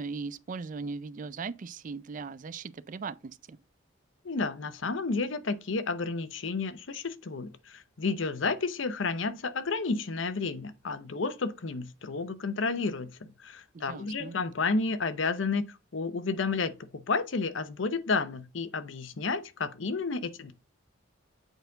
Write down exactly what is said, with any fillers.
и использованию видеозаписей для защиты приватности. Да, на самом деле такие ограничения существуют. Видеозаписи хранятся ограниченное время, а доступ к ним строго контролируется. Также Ясно. компании обязаны у- уведомлять покупателей о сборе данных и объяснять, как именно эти